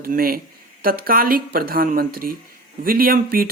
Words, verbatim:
में तत्कालिक प्रधानमंत्री विलियम पीटर